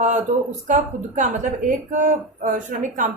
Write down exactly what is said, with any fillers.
तो उसका खुद का मतलब एक श्रमिक काम